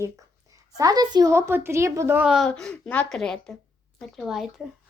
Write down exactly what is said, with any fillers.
Зараз його потрібно накрити. Накривайте.